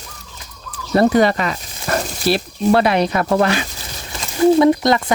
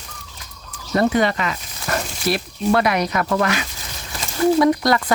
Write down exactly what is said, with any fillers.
ลังเทือกะเก็บบ่ได้ครับเพราะว่ามันรักษา